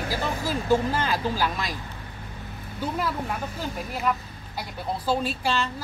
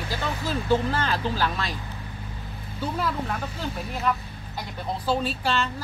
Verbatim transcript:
จะต้องขึ้นดุมหน้าดุมหลังใหม่ดุมหน้าดุมหลังต้องขึ้นเป็นนี่ครับอาจจะเป็นของโซนิก้า